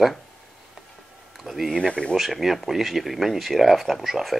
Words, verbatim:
Δηλαδή είναι ακριβώς σε μια πολύ συγκεκριμένη σειρά αυτά που σου αφαίρεσα.